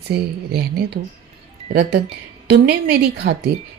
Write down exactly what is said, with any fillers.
से रहने दो। रतन, तुमने मेरी खातिर